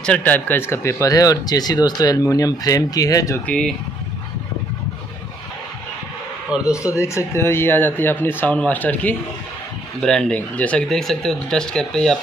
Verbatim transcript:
चल टाइप का इसका पेपर है और चेसी दोस्तों एल्युमिनियम फ्रेम की है जो कि, और दोस्तों देख सकते हो ये आ जाती है अपनी साउंड मास्टर की ब्रांडिंग। जैसा कि देख सकते हो डस्ट कैप पे आप